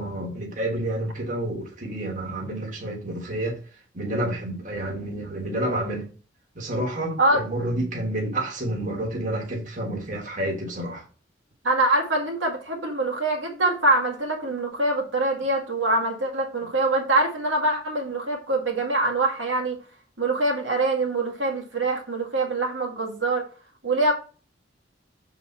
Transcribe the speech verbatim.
آه، بنتقابل يعني وكده، وقلت لي انا هعمل لك شويه ملوخيه من اللي انا بحب، يعني من يعني من اللي انا بعملها. بصراحه اه، المره دي كان من احسن المرات اللي انا اكلت فيها ملوخيه في حياتي بصراحه. انا عارفه ان انت بتحب الملوخيه جدا، فعملت لك الملوخيه بالطريقه ديت، وعملت لك ملوخيه، وانت عارف ان انا بعمل ملوخيه بك- بجميع انواعها يعني. ملوخيه بالارانب، ملوخيه بالفراخ، ملوخيه باللحمه الجزار، وليها